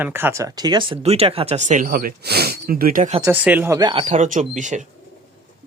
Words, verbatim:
খাঁচা, ঠিক আছে, দুইটা খাঁচা সেল হবে, দুইটা খাঁচা সেল হবে আঠারো চব্বিশের।